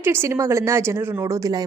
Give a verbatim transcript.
ಸಿನಿಮಾಗಳನ್ನ ಜನರು ನೋಡೋದಿಲ್ಲ